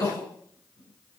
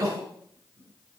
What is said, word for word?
(no speech)